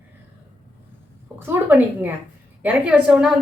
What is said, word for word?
சூடு பண்ணிக்கோங்க. இறக்கி வச்சோன்னா